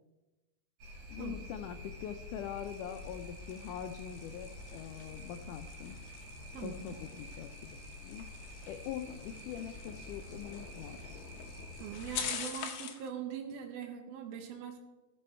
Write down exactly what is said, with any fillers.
Sen artık göz kararı da oradaki harcına göre e, bakarsın. Çok çok okuyacak gibi. E, un, iki yemek kaşığı unumuz var. Yani domates ve un deyince direkt aklıma beşamel